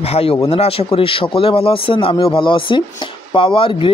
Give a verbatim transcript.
ভাই ও বোনেরা, আশা করি সকলে ভালো আছেন, আমিও ভালো আছি। Power grid